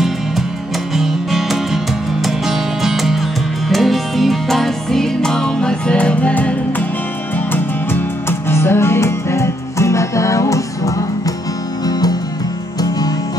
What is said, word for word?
que si facilement ma cervelle se répète du matin au soir.